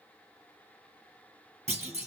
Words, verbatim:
(no speech)